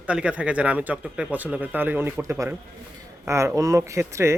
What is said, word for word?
তালিকা থাকে যারা আমি চকচকটাই পছন্দ করি তাহলে উনি করতে পারেন। আর অন্য ক্ষেত্রে